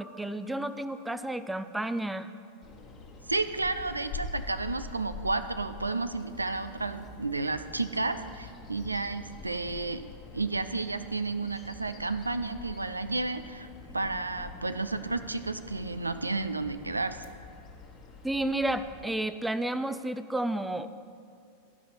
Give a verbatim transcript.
que yo no tengo casa de campaña. Sí, claro, de hecho hasta cabemos como cuatro, podemos invitar a otras de las chicas y ya este y ya si ellas tienen una casa de campaña que igual la lleven para pues los otros chicos que no tienen dónde quedarse. Sí, mira, eh, planeamos ir como